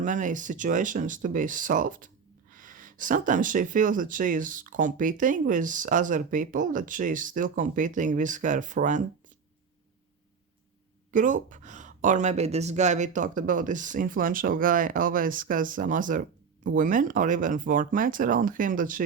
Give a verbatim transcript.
many situations to be solved. Sometimes she feels that she is competing with other people, that she is still competing with her friend group, or maybe this guy we talked about, this influential guy, always has some other women or even workmates around him that she